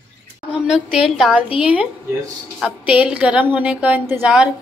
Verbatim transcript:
अब हम लोग तेल डाल दिए हैं। yes. अब तेल गरम होने का इंतजार